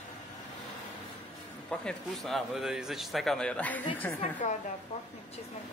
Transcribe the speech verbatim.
Пахнет вкусно. А, ну это из-за чеснока, наверное. Из-за чеснока, да, пахнет чесноком.